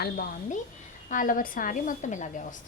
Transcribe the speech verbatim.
చాలా బాగుంది. All over sorry మొత్తం ఇలాగే వస్తుంది.